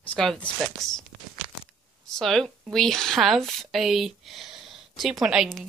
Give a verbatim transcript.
let's go over the specs. So we have a two point eight